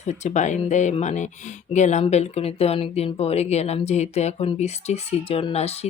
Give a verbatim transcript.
হচ্ছে বারান্দায় মানে গেলাম, ব্যালকনিতে অনেকদিন পরে গেলাম, যেহেতু এখন বৃষ্টির সিজন না, শীত